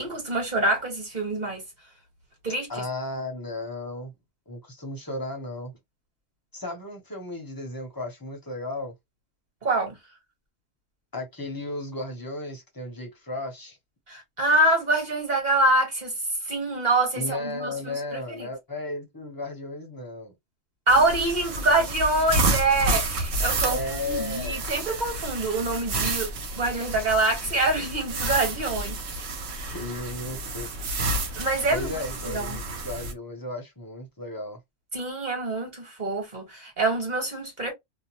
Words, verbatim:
costuma chorar com esses filmes mais tristes? Ah, não. Não costumo chorar, não. Sabe um filme de desenho que eu acho muito legal? Qual? Aquele Os Guardiões, que tem o Jake Frost. Ah, Os Guardiões da Galáxia. Sim, nossa, esse é um dos meus Não, filmes não, preferidos. não é esse Os Guardiões, não. A Origem dos Guardiões, é. Eu É. confundi, sempre confundo o nome de Guardiões da Galáxia e a Origem dos Guardiões. Isso. Mas é Pois muito é, então, legal. Os Guardiões eu acho muito legal. Sim, é muito fofo. É um dos meus filmes preferidos.